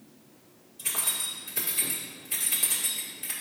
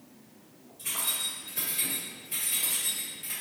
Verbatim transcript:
(no speech)